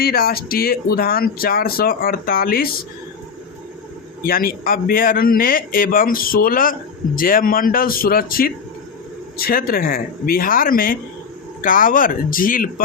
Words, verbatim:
राष्ट्रीय उद्यान चार सौ अड़तालीस यानी अभयारण्य एवं सोलह जैवमंडल सुरक्षित क्षेत्र हैं। बिहार में कांवर झील